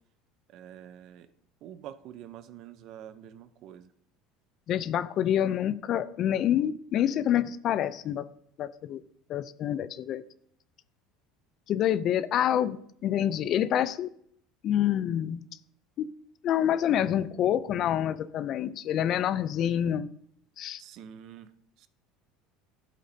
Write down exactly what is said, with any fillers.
É, o bacuri é mais ou menos a mesma coisa. Gente, bacuri eu nunca, nem, nem sei como é que se parece um bacuri, pra você ter uma ideia, deixa eu ver aqui. Que doideira. Ah, eu entendi. Ele parece. Hum, não, mais ou menos. Um coco, não exatamente. Ele é menorzinho. Sim.